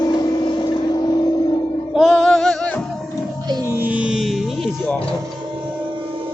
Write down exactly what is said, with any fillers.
โอ้ยไอ้สิออก